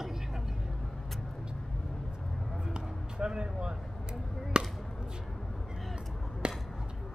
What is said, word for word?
seven eight one.